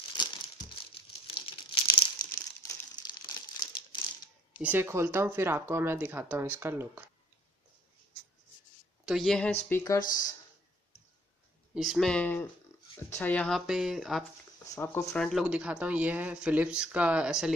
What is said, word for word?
इसे खोलता हूँ, फिर आपको मैं दिखाता हूँ इसका लुक। तो ये हैं स्पीकर्स। इसमें अच्छा यहाँ पे आप आपको फ्रंट लुक दिखाता हूँ। ये है फिलिप्स का ऐसे